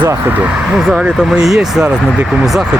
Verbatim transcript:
заходу. Ну, взагалі-то ми і є зараз на дикому заході.